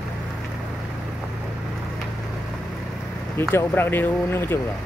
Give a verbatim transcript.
Dia cakap obrak dia ni macam apa?